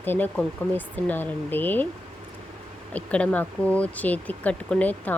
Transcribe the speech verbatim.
అయినా కుంకుమ ఇస్తున్నారండి. ఇక్కడ మాకు చేతికి కట్టుకునే తా